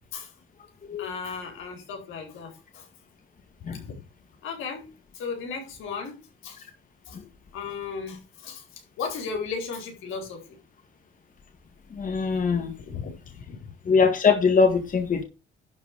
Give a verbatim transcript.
uh, and stuff like that. Okay, so the next one, um, what is your relationship philosophy? Mm. We accept the love we think we